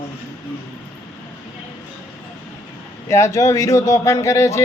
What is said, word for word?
આ જો વીરુ તોફાન કરે છે.